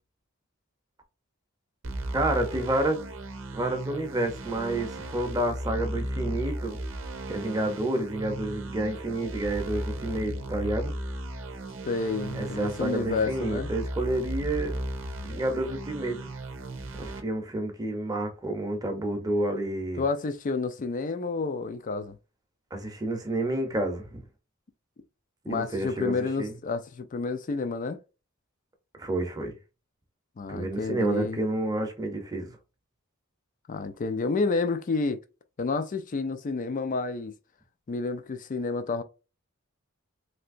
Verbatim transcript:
Cara, tem várias, vários universos, mas se for da saga do infinito, que é Vingadores, Vingadores de Guerra Infinita, Vingadores Ultimate, tá ligado? Sei, Essa é a esse saga do universo, infinito. né? Eu escolheria Vingadores Ultimate. Acho que é um filme que me marcou muito, abordou Tu ali. assistiu no cinema ou em casa? Assisti no cinema e em casa. E Mas você já assistiu chegou a primeiro no, assistir? assistiu primeiro no cinema, né? Foi, foi. Ah, Primeiro no cinema, né? Porque entendi. eu não acho meio difícil. Ah, entendi. Eu me lembro que eu não assisti no cinema, mas me lembro que o cinema tava,